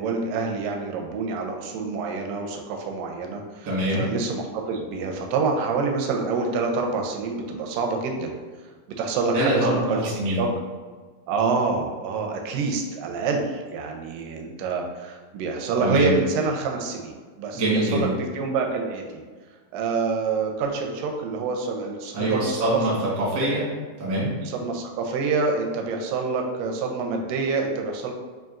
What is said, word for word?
والد أهلي يعني ربّوني على أصول معيّنة وثقافة معيّنة، تمام. فلسه محتفظ بيها، فطبعًا حوالي مثلًا أول تلات، أربع سنين بتبقى صعبة جدًا، بتحصل لك حاجة زي ما تلات، أربع كنتش سنين. متوقع آه، آه at least على الأقل، يعني أنت بيحصل لك هي من تمام. سَنة لخَمَس سنين، بس جميل بيحصل لك جدًا. إيه فيهم بقى كالآتي، آآ culture shock اللي هو الص أيوه، الصدمات الصدمة الثقافة الثقافية، تمام. صدمة ثقافية، أنت بيحصل لك صدمة مادية، أنت بيحصل